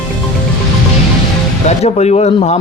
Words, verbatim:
राज्य परिवहन महा